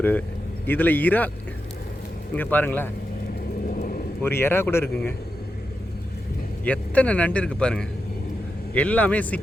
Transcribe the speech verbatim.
ஒரு இதில் இறா இங்கே பாருங்களேன், ஒரு இறா கூட இருக்குங்க. எத்தனை நண்டு இருக்குது பாருங்கள். எல்லாமே சிப்பி